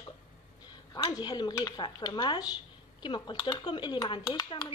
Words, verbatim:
عندي هالمغير فرماج كما قلت لكم، اللي ما عندهاش تعمل